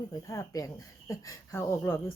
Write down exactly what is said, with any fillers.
ข่อยท่าแป้งเขาออกหลอกอยู่